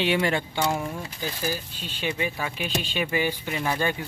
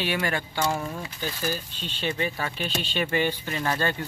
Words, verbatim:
ये मैं रखता हूँ ऐसे शीशे पे ताकि शीशे पे स्प्रे ना जाए।